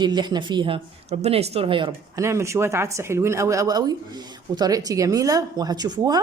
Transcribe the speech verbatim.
اللي احنا فيها، ربنا يسترها يا رب. هنعمل شويه عدس حلوين قوي قوي قوي، وطريقتي جميله وهتشوفوها.